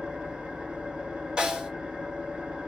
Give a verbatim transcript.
(no speech)